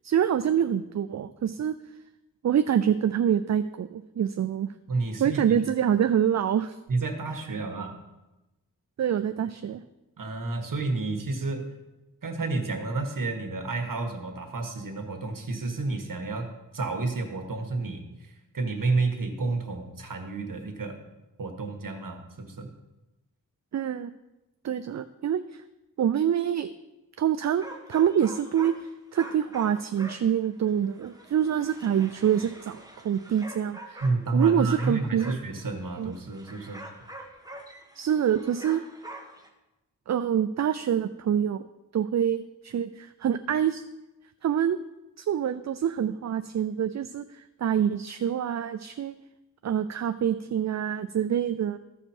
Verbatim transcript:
虽然好像没有很多，可是我会感觉跟他们有代沟，有时候哦，你我会感觉是你自己好像很老。你在大学啊啊？对，我在大学。啊，所以你其实刚才你讲的那些你的爱好，什么打发时间的活动，其实是你想要找一些活动，是你跟你妹妹可以共同参与的一个活动，这样啦，是不是？嗯，对的，因为我妹妹通常她们也是不会特地花钱去运动的，就算是打羽球也是找空地这样。嗯，当如果是然啦，因为跟朋友，还是学生嘛，都嗯，是是不是？是，可是嗯，大学的朋友都会去很爱，他们出门都是很花钱的，就是打羽球啊，去呃咖啡厅啊之类的。